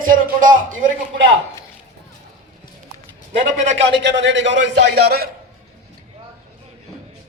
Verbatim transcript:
ಕೂಡ ಇವರಿಗೂ ಕೂಡ ನೆನಪಿನ ಕಾಣಿಕೆಯನ್ನು ನೀಡಿ ಗೌರವಿಸ್ತಾ ಇದ್ದಾರೆ.